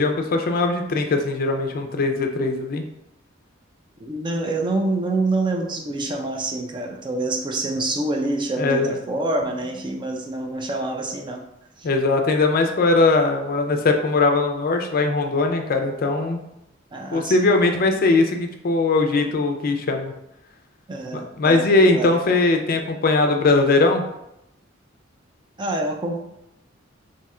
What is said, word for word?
E a pessoa chamava de trinca, assim, geralmente um três v três ali. Não, eu não, não, não lembro dos guris chamar assim, cara. Talvez por ser no sul ali, chama de outra É, forma, né? Enfim, mas não, não chamava assim, não. exato, ainda mais que eu era, nessa época eu morava no norte, lá em Rondônia, cara, então Ah, sim. possivelmente vai ser isso que, tipo, é o jeito que chama. Ma- Aham. Mas e Ah, aí, então legal. você tem acompanhado o Brasileirão? Ah, eu acompanho.